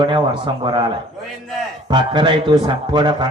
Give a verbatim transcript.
వర్షం కురాలి పక్క రైతు సంపూడ